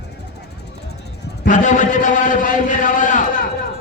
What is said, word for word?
పదవ జత వారు బయలుదేరి రావాలా.